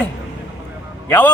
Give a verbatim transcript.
ಯಾವ